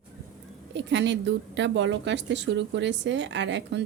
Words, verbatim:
এখানে দুধটা বলক আসতে শুরু করেছে আর এখন